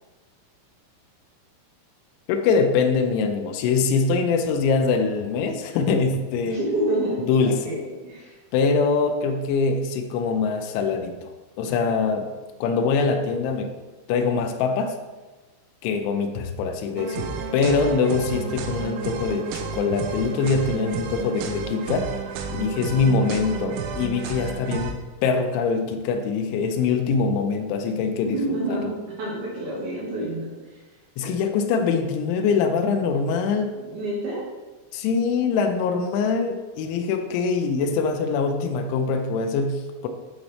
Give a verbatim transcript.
Creo que depende de mi ánimo. Si, si estoy en esos días del mes, este, dulce. Pero creo que sí como más saladito. O sea, cuando voy a la tienda me traigo más papas que gomitas, por así decirlo. Pero luego sí estoy con un antojo de chocolate. El otro día tenía un antojo de, de Kit Kat y dije, es mi momento. Y vi que ya está bien perro caro el Kit Kat y dije, es mi último momento, así que hay que disfrutarlo. Antes que la sigan subiendo. Es que ya cuesta veintinueve la barra normal. ¿Neta? Sí, la normal. Y dije, ok, esta va a ser la última compra que voy a hacer.